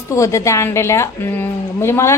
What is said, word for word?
तू होतं त्या आणलेल्या, म्हणजे मला